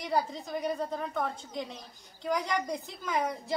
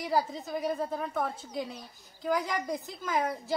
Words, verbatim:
रात्रीच वगैरे जाताना टॉर्च घेणे किंवा ज्या बेसिक